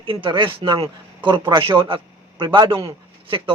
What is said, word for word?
interes ng korporasyon at pribadong sektor